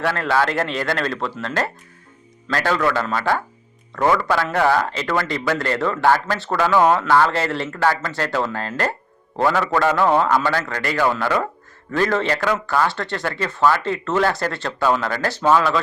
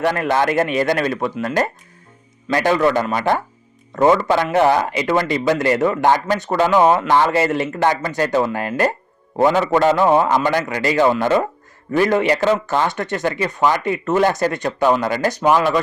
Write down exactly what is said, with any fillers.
కానీ లారీ కానీ ఏదైనా వెళ్ళిపోతుందండి. మెటల్ రోడ్ అనమాట. రోడ్ పరంగా ఎటువంటి ఇబ్బంది లేదు. డాక్యుమెంట్స్ కూడాను నాలుగైదు లింక్ డాక్యుమెంట్స్ అయితే ఉన్నాయండి. ఓనర్ కూడాను అమ్మడానికి రెడీగా ఉన్నారు. వీళ్ళు ఎకరం కాస్ట్ వచ్చేసరికి ఫార్టీ టూ ల్యాక్స్ అయితే చెప్తా ఉన్నారండి. Small negotiation